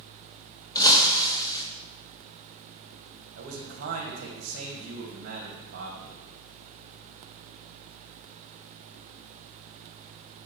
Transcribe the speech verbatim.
I was inclined to take the same view of the matter